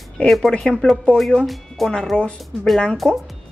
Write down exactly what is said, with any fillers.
Eh, por ejemplo, pollo con arroz blanco.